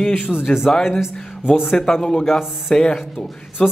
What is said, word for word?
nichos, designers, você está no lugar certo. Se você